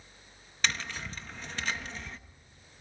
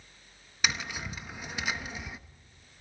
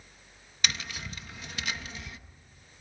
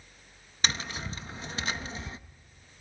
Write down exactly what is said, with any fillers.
(no speech)